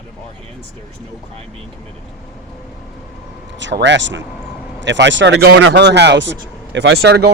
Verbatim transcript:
Out of our hands, there's no crime being committed. It's harassment. If I started that's going to her house, if I started going